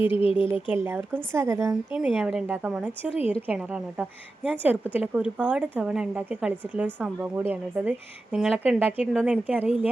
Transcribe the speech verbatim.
ഈ ഒരു വീഡിയോയിലേക്ക് എല്ലാവർക്കും സ്വാഗതം. ഇന്ന് ഞാൻ ഇവിടെ ഉണ്ടാക്കാൻ പോണ ചെറിയൊരു കിണറാണ് കേട്ടോ. ഞാൻ ചെറുപ്പത്തിലൊക്കെ ഒരുപാട് തവണ ഉണ്ടാക്കി കളിച്ചിട്ടുള്ളൊരു സംഭവം കൂടിയാണ് കേട്ടോ. അത് നിങ്ങളൊക്കെ ഉണ്ടാക്കിയിട്ടുണ്ടോയെന്ന് എനിക്കറിയില്ല.